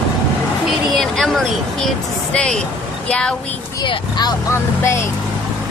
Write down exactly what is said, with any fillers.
Katie and Emily here to stay. Yeah, we here out on the bay.